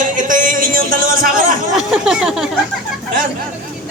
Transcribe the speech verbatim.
Ito yung inyong dalawang sakura. Yan.